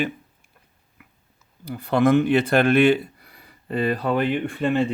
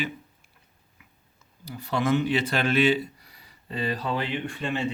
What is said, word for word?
fanın yeterli e, havayı üflemediği